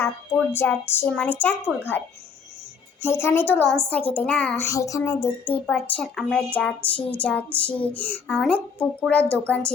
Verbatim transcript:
চাঁদপুর যাচ্ছে, মানে চাঁদপুর ঘাট। এখানে তো লঞ্চ থাকে তাই না, এখানে দেখতেই পাচ্ছেন আমরা যাচ্ছি যাচ্ছি অনেক পুকুর আর দোকান ছিল।